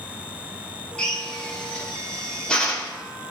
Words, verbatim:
(no speech)